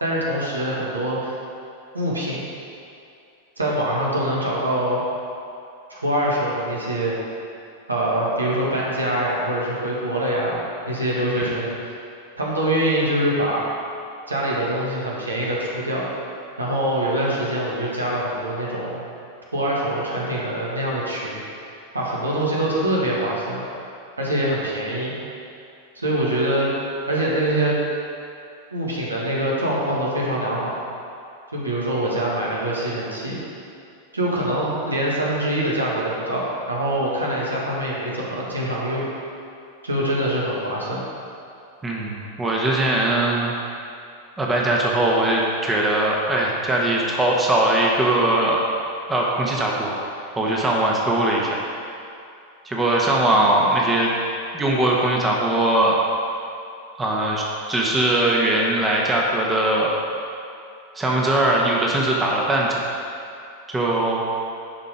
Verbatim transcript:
但是同时很多物品在网上都能找到出二手的那些，呃，比如说搬家呀，或者是回国了呀，那些留学生，他们都愿意就是把家里的东西很便宜的出掉。然后有段时间我就加了很多那种出二手产品的那样的群，啊，很多东西都特别划算，而且也很便宜。所以我觉得，而且那些物品的那个状况都非常良好。就比如说我家买了个吸尘器，就可能连三分之一的价格都不到。然后我看了一下，他们也没怎么经常用，就真的是很划算。嗯，我之前呃搬家之后，我就觉得，哎，家里超少了一个呃空气炸锅，我就上网搜了一下，结果上网那些用过的空气炸锅，呃，只是原来价格的三分之二，有的甚至打了半折，就